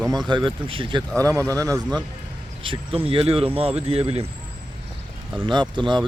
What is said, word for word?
Zaman kaybettim, şirket aramadan en azından çıktım geliyorum abi diyebileyim. Hani ne yaptın abi